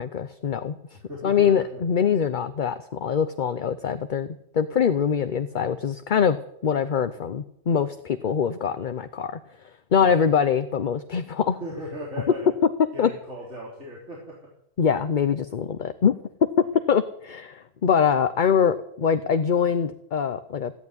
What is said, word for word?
my gosh, no. So I mean, minis are not that small. They look small on the outside, but they're they're pretty roomy on the inside, which is kind of what I've heard from most people who have gotten in my car. Not everybody, but most people. Getting called out here. Yeah, maybe just a little bit. But uh, I remember when I joined uh, like a